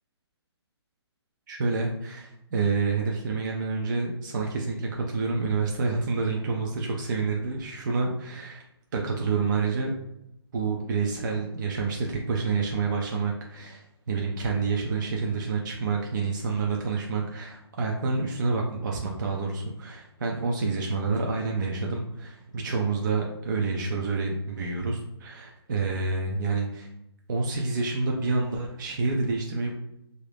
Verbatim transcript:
Şöyle, eee, hedeflerime gelmeden önce sana kesinlikle katılıyorum. Üniversite hayatında renkli olması da çok sevindirdi. Şuna da katılıyorum ayrıca. Bu bireysel yaşam, işte tek başına yaşamaya başlamak, ne bileyim kendi yaşadığın şehrin dışına çıkmak, yeni insanlarla tanışmak, ayaklarının üstüne bak basmak daha doğrusu. Ben on sekiz yaşıma kadar ailemle yaşadım. Birçoğumuz da öyle yaşıyoruz, öyle büyüyoruz. Eee, yani on sekiz yaşımda bir anda şehir de değiştirmeyi